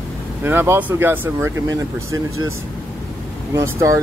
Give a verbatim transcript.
Then I've also got some recommended percentages. We're going to start